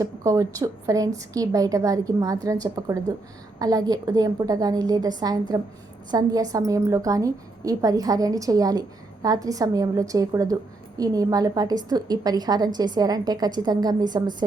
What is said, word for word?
చెప్పుకోవచ్చు. ఫ్రెండ్స్కి, బయట వారికి మాత్రం చెప్పకూడదు. అలాగే ఉదయం పూట కానీ లేదా సాయంత్రం సంధ్యా సమయంలో కానీ ఈ పరిహారాన్ని చేయాలి. రాత్రి సమయంలో చేయకూడదు. ఈ నియమాలు పాటిస్తూ ఈ పరిహారం చేశారంటే ఖచ్చితంగా మీ సమస్య